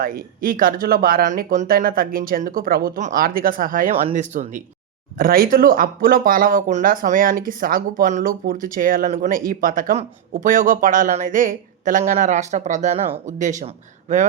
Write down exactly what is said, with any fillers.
ఈ ఖర్చుల భారాన్ని కొంతైనా తగ్గించేందుకు ప్రభుత్వం ఆర్థిక సహాయం అందిస్తుంది. రైతులు అప్పుల పాలవకుండా సమయానికి సాగు పనులు పూర్తి చేయాలనుకునే ఈ పథకం ఉపయోగపడాలనేదే తెలంగాణ రాష్ట్ర ప్రధాన ఉద్దేశం.